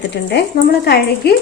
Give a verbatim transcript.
എടുത്തിട്ടുണ്ട്. നമ്മൾ കഴുകി